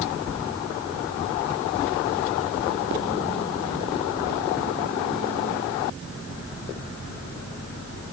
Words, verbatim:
(no speech)